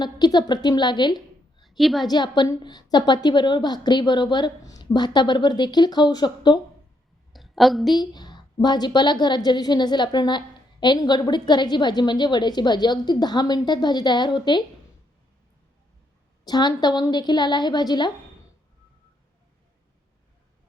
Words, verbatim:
नक्कीच अप्रतिम लागेल. ही भाजी आपण चपातीबरोबर, भाकरीबरोबर, भाताबरोबर देखील खाऊ शकतो. अगदी भाजीपाला घरात ज्या दिवशी नसेल, आपल्याला ऐन गडबडीत करायची भाजी म्हणजे वड्याची भाजी, अगदी दहा मिनिटात भाजी तयार होते. छान तवंग देखील आला आहे भाजीला.